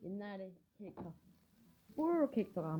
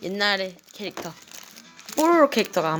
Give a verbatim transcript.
옛날에 캐릭터 뽀로로 캐릭터가